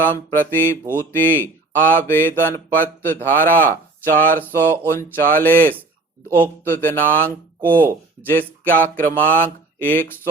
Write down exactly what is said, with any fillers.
प्रतिभूति आवेदन पत्र धारा चार सौ उनचालीस उक्त दिनांक को जिसका क्रमांक एक सौ